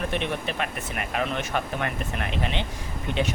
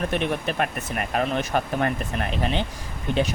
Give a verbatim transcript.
তৈরি করতে পারতেছি না, কারণ ওই সত্য মানতেছে না। এখানে ভিডিও